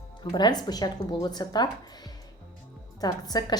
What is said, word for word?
бренд. Спочатку було це так. Так, це